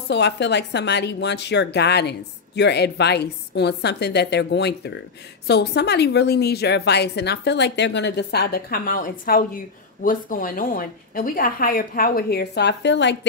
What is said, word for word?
Also, I feel like somebody wants your guidance, your advice on something that they're going through. So somebody really needs your advice, and I feel like they're going to decide to come out and tell you what's going on. And we got higher power here, so I feel like